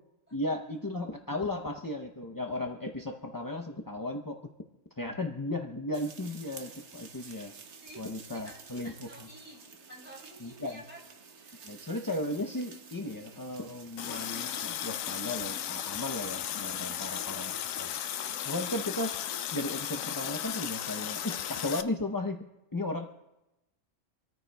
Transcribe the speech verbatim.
Iya, itulah tahulah pasti yang itu, yang orang episode pertamanya langsung ketahuan kok. Uh, ternyata dia, dia itu dia, itu, itu dia Si wanita si selingkuh. Anthony Anthony Iya. ya kan? Nah, sebenarnya ceweknya sih ini ya, em, yang ya standar ya, a- aman lah ya dengan para orang kita. Cuman kan kita dari episode pertama kan udah kayak, ih, cakep banget nih sumpah nih. Ini orang